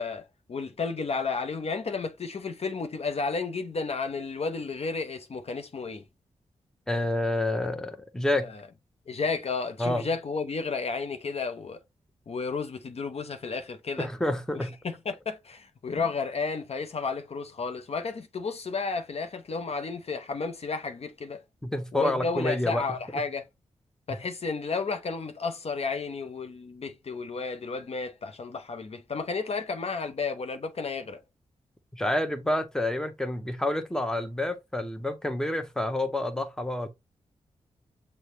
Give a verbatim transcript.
والتلج اللي على عليهم. يعني انت لما تشوف الفيلم وتبقى زعلان جدا عن الواد اللي غرق، اسمه كان اسمه ايه؟ آه جاك. آه، جاك. اه تشوف اه. جاك وهو بيغرق يا عيني كده و... وروز بتديله بوسه في الاخر كده. ويروح غرقان فيصعب عليك روز خالص. وبعد كده تبص بقى في الاخر تلاقيهم قاعدين في حمام سباحه كبير كده، تتفرج على والجو لا الكوميديا ساقع بقى. ولا حاجه. فتحس ان لو الواحد كان متاثر يا عيني، والبت والواد الواد مات عشان ضحى بالبت. طب ما كان يطلع يركب معاها على الباب، ولا الباب كان هيغرق. مش عارف بقى، تقريبا كان بيحاول يطلع على الباب، فالباب كان بيغرق، فهو بقى ضحى بقى.